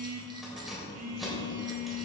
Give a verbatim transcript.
(no speech)